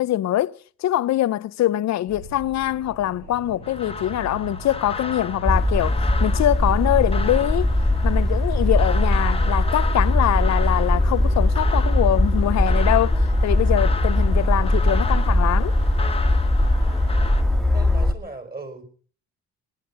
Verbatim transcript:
cái gì mới. Chứ còn bây giờ mà thực sự mà nhảy việc sang ngang hoặc làm qua một cái vị trí nào đó mình chưa có kinh nghiệm hoặc là kiểu mình chưa có nơi để mình đi mà mình cứ nghỉ việc ở nhà là chắc chắn là là là là không có sống sót qua cái mùa mùa hè này đâu. Tại vì bây giờ tình hình việc làm thị trường nó căng thẳng lắm.